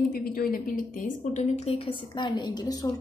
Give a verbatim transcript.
bir video ile birlikteyiz. Burada nükleik asitlerle ilgili soru